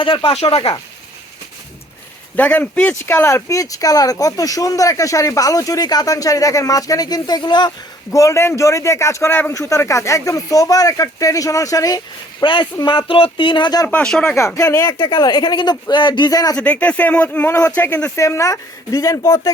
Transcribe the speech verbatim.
হাজার পাঁচশো টাকা। দেখেন পিচ কালার, পিচ কালার কত সুন্দর একটা শাড়ি, বালুচুরি কাতান শাড়ি। দেখেন মাঝখানে কিন্তু এগুলো গোল্ডেন জরি দিয়ে কাজ করা এবং সুতার কাজ, একদম সোবার একটা ট্রেডিশনাল শাড়ি। প্রাইস মাত্র তিন হাজার পাঁচশো টাকা। এখানে একটা কালার, এখানে কিন্তু ডিজাইন আছে, দেখতে সেম মনে হচ্ছে কিন্তু সেম না, ডিজাইন প্রত্যেক